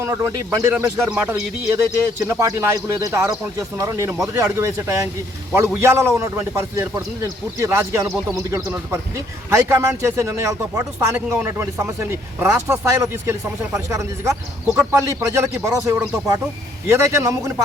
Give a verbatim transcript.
ఉన్నటువంటి బండి రమేష్ గారి మాటలు ఇది ఏదైతే చిన్నపాటి నాయకులు ఏదైతే ఆరోపణలు చేస్తున్నారో నేను మొదటి అడుగు వేసే టయానికి వాళ్ళు ఉయ్యాలలో ఉన్నటువంటి పరిస్థితి ఏర్పడుతుంది. నేను పూర్తి రాజకీయ అనుభవంతో ముందుకెళ్తున్నటువంటి పరిస్థితి హైకమాండ్ చేసే నిర్ణయాలతో పాటు స్థానికంగా ఉన్నటువంటి సమస్యల్ని రాష్ట్ర స్థాయిలో తీసుకెళ్లి సమస్యల పరిష్కారం దిశగా కుకట్పల్లి ప్రజలకి భరోసా ఇవ్వడంతో పాటు ఏదైతే నమ్ముకుని